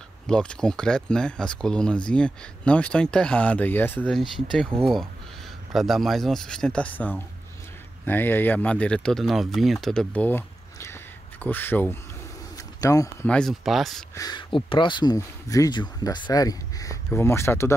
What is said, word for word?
bloco de concreto, né? As colunazinhas não estão enterradas e essas a gente enterrou, ó, para dar mais uma sustentação, né? E aí a madeira toda novinha, toda boa, ficou show. Então, mais um passo. O próximo vídeo da série eu vou mostrar toda